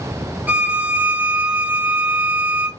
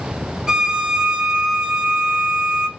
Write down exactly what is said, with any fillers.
(no speech)